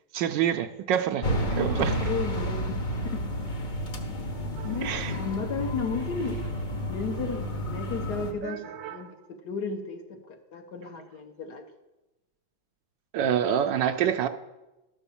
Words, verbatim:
شريرة كفرة. عامة احنا ممكن ننزل ناكل سوا كده نكسبلور التيست بتاع كل حد يعني زي الأكل. اه آه، انا هاكلك ع-